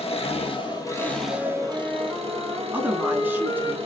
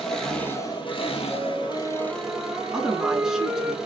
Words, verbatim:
Otherwise, Shooter.